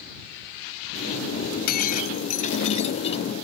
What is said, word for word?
(no speech)